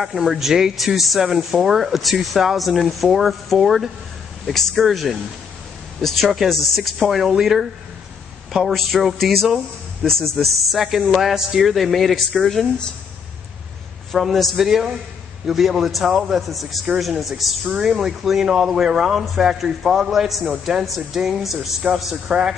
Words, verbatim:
Number J two seven four, a two thousand four Ford Excursion. This truck has a six point oh liter Power Stroke diesel. This is the second last year they made Excursions. From this video, you'll be able to tell that this Excursion is extremely clean all the way around. Factory fog lights, no dents or dings or scuffs or cracks.